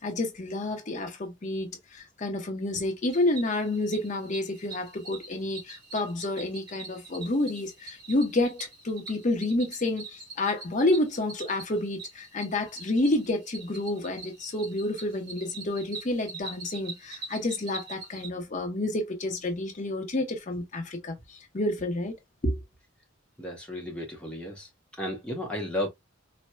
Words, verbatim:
I just love the Afrobeat kind of a music. Even in our music nowadays, if you have to go to any pubs or any kind of uh, breweries, you get to people remixing our Bollywood songs to Afrobeat, and that really gets you groove, and it's so beautiful when you listen to it. You feel like dancing. I just love that kind of uh, music, which is traditionally originated from Africa. Beautiful, right? That's really beautiful, yes. And you know, I love